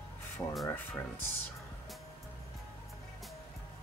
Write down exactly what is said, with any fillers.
for reference.